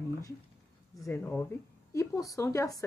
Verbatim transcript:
dezenove e porção de acesso